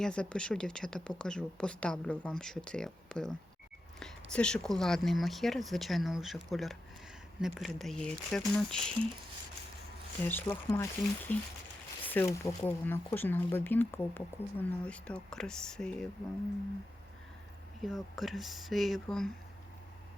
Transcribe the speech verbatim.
Я запишу, дівчата, покажу, поставлю вам, що це я купила. Це шоколадний мохер, звичайно, вже колір не передається вночі. Теж лохматенький. Все упаковано. Кожна бобінка упакована ось так красиво. Як красиво.